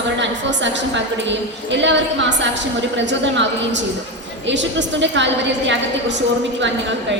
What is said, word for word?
അവരുടെ അനുഭവ സാക്ഷ്യം പങ്കിടുകയും എല്ലാവർക്കും ആ സാക്ഷ്യം ഒരു പ്രചോദനമാവുകയും ചെയ്തു. യേശുക്രിസ്തുവിന്റെ കാൽവരിയിൽ ത്യാഗത്തെക്കുറിച്ച് ഓർമ്മിക്കുവാൻ ഞങ്ങൾക്ക് കഴിയും.